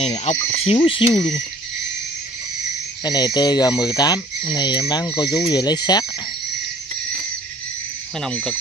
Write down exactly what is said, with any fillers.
Này là ốc xíu xíu luôn. Cái này T G mười tám, cái này em bán cô chú về lấy xác. Cái nòng cực